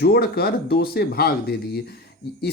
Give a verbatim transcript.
जोड़कर दो से भाग दे दिए।